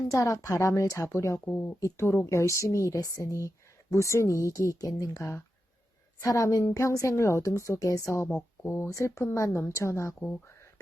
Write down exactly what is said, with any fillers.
한 자락 바람을 잡으려고 이토록 열심히 일했으니 무슨 이익이 있겠는가. 사람은 평생을 어둠 속에서 먹고 슬픔만 넘쳐나고